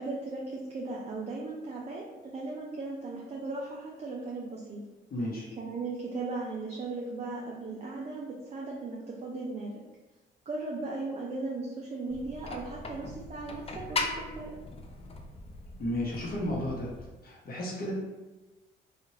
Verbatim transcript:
قادر تركّز كده أو دايمًا تعبان، غالبًا كده أنت محتاج راحة حتى لو كانت بسيطة. ماشي. كمان الكتابة عن اللي شاغلك بقى قبل القعدة بتساعدك إنك تفضّي دماغك. جرّب بقى يوم أجازة من السوشيال ميديا أو حتى نُص ساعة لنفسك وشوف الفرق. ماشي، هاشوف الموضوع ده. باحس كده